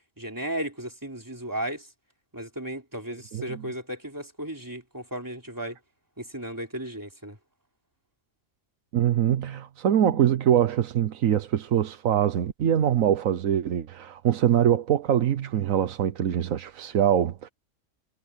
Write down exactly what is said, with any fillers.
genéricos, assim, nos visuais, mas eu também, talvez isso seja coisa até que vai se corrigir conforme a gente vai ensinando a inteligência, né? Uhum. Sabe uma coisa que eu acho assim que as pessoas fazem, e é normal fazerem, um cenário apocalíptico em relação à inteligência artificial?